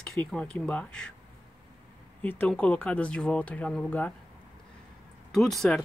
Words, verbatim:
que ficam aqui embaixo e estão colocadas de volta já no lugar. Tudo certo.